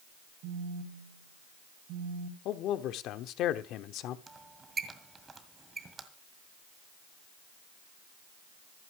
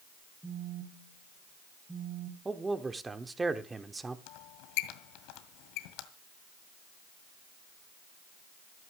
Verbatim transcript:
Old Wolverstone stared at him in some...